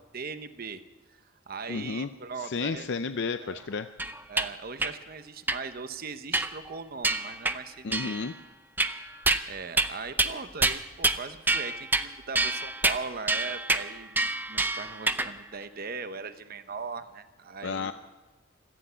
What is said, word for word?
C N B. Aí, uhum. pronto. Sim, aí, C N B, pode crer. É, hoje acho que não existe mais, ou se existe, trocou o nome, mas não é mais C N B. Uhum. É, aí pronto, aí, pô, quase que fui. Aí tinha que mudar pra São Paulo na época, aí meus pais não gostaram da ideia, eu era de menor, né? Aí, ah.